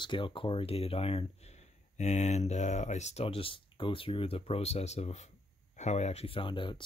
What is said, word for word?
scale corrugated iron, and uh, I still just go through the process of how I actually found out.